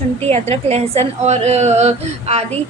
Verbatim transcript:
शुंठी, अदरक, लहसुन और आदि